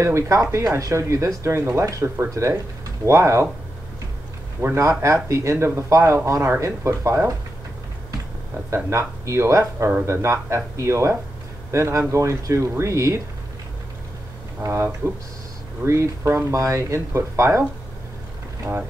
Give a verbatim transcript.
that we copy. I showed you this during the lecture for today. While we're not at the end of the file on our input file, that's that not E O F, or the not F E O F, then I'm going to read, uh, oops, read from my input file. Uh,